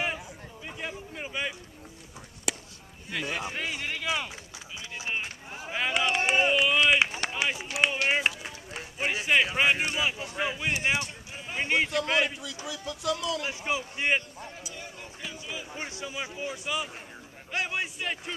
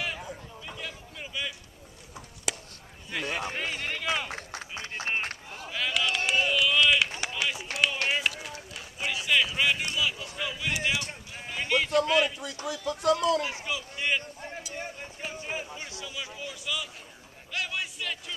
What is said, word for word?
three three, put some on it. Let's go, kid. Put it somewhere for us, huh? Hey, what do you say?